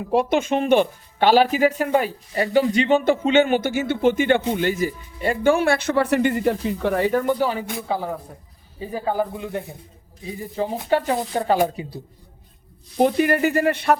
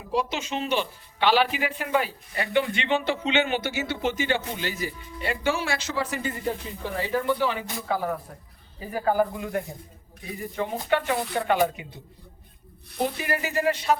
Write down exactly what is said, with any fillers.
কত সুন্দর কালার, কি দেখছেন ভাই, একদম জীবন্ত ফুলের মতো কিন্তু প্রতিটা ফুল, এই যে একদম একশো পার্সেন্ট ডিজিটাল প্রিন্ট করা। এটার মধ্যে অনেকগুলো কালার আছে, এই যে কালারগুলো দেখেন, এই যে চমৎকার চমৎকার কালার, কিন্তু প্রতিটা ডিজাইনের সাথে